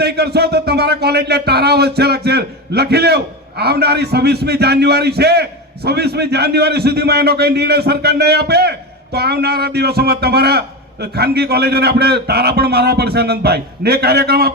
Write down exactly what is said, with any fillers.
કરશો તો તમારા કોલેજને તારા અવશ્ય લાગશે. લખી લેવ. આવનારી છવ્વીસમી જાન્યુઆરી છે. છવ્વીસમી જાન્યુઆરી સુધીમાં એનો કઈ નિર્ણય સરકાર નહીં આપે તો આવનારા દિવસોમાં તમારા ખાનગી કોલેજોને આપણે તારા પણ મારવા પડશે. આનંદભાઈ ને કાર્યક્રમ